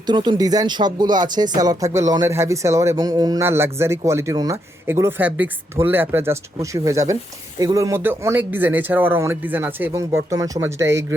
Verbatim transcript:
নতুন নতুন ডিজাইন সবগুলো আছে। সালোয়ার থাকবে লনের হেভি সালোয়ার এবং ওড়না লাক্সারি কোয়ালিটির ওড়না। এগুলো ফ্যাব্রিক্স ধরলে আপনারা জাস্ট খুশি হয়ে যাবেন। এগুলোর মধ্যে অনেক ডিজাইন, এছাড়াও আরও অনেক ডিজাইন আছে এবং বর্তমান সময় যেটা এই